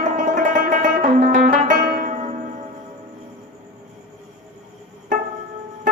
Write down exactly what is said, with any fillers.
(no speech)